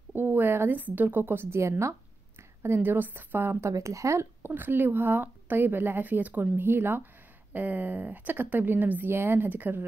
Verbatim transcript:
وغادي نسدو الكوكوط ديالنا، غادي نديرو الصفاره بطبيعه الحال ونخليوها طيب على عافيه تكون مهيله أه حتى كطيب لينا مزيان هذيك